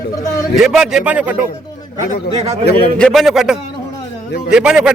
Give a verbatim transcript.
ਜੇਬਾਂ ਜੇਬਾਂ ਚੋਂ ਕੱਢੋ, ਜੇਬਾਂ ਚੋਂ ਕੱਢ, ਜੇਬਾਂ ਚੋਂ ਕੱਢ।